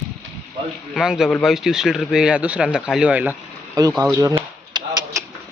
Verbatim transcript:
माग जवळ बावीस तेवीस लिटर पे दुसऱ्यांदा खाली व्हायला अजून कावरीवर नाही.